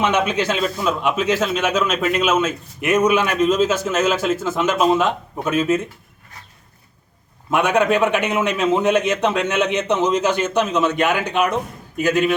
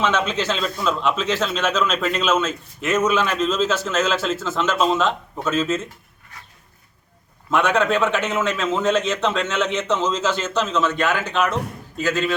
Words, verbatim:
మంది అప్లికేషన్లు పెట్టుకున్నారు. అప్లికేషన్లు మీ దగ్గర ఉన్నాయి, పెండింగ్లో ఉన్నాయి. ఏ ఊర్లో యువ వికాస్ కింద ఐదు లక్షలు ఇచ్చిన సందర్భం ఉందా? ఒకటి చూపిరి. మా దగ్గర పేపర్ కటింగ్లు ఉన్నాయి. మేము మూడు నెలలకు చేస్తాం, రెండు నెలలకు చేస్తాం, ఓ వికాస్ చేస్తాం. ఇక మాది గ్యారెంటీ కార్డు. ఇక దీని